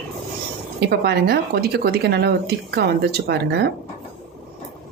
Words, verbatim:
இப்போ பாருங்கள் கொதிக்க கொதிக்க நல்லா திக்காக வந்துருச்சு பாருங்கள்.